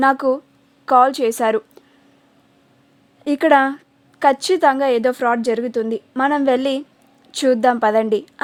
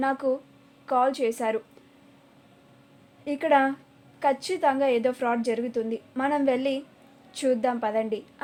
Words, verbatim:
నాకు కాల్ చేశారు. ఇక్కడ ఖచ్చితంగా ఏదో ఫ్రాడ్ జరుగుతుంది, మనం వెళ్ళి చూద్దాం పదండి